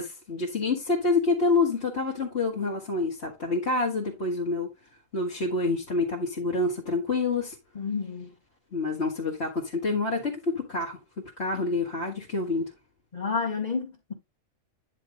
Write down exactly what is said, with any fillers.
No dia seguinte, certeza que ia ter luz, então eu tava tranquila com relação a isso, sabe? Tava em casa, depois o meu noivo chegou e a gente também tava em segurança, tranquilos. Uhum. Mas não sabia o que tava acontecendo. Teve uma hora até que eu fui pro carro. Fui pro carro, liguei o rádio e fiquei ouvindo. Ah, eu nem...